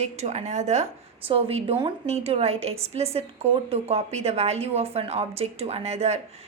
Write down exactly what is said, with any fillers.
to another. So we don't need to write explicit code to copy the value of an object to another.